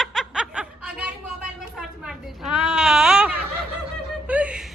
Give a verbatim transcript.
અગાડી મોબાઈલમાં સર્ચ મારી દેજો. હા